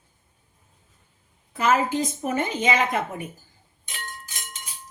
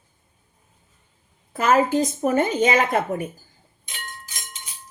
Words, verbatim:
கால் teaspoon ஏலக்காய் பொடி,